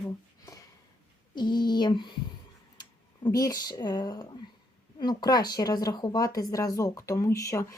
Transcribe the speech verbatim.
І більш, ну, краще розрахувати зразок, тому що